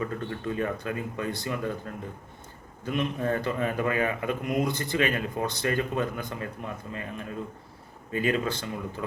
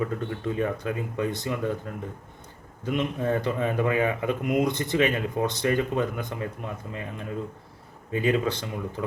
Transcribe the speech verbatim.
പെട്ടിട്ട് കിട്ടൂല, അത്രയധികം പൈസയും അദ്ദേഹത്തിനുണ്ട്. ഇതൊന്നും എന്താ പറയുക, അതൊക്കെ മൂർച്ഛിച്ച് കഴിഞ്ഞാൽ ഫോർത്ത് സ്റ്റേജൊക്കെ വരുന്ന സമയത്ത് മാത്രമേ അങ്ങനെ ഒരു വലിയൊരു പ്രശ്നമുള്ളൂ.